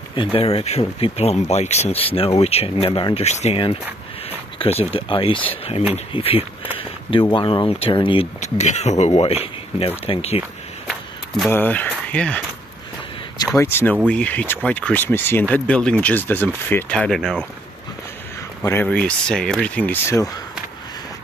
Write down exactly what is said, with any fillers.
And there are actually people on bikes in snow, which I never understand because of the ice. I mean, if you do one wrong turn, you go away. No, thank you. But yeah, it's quite snowy, it's quite Christmassy, and that building just doesn't fit. I don't know. Whatever you say, everything is so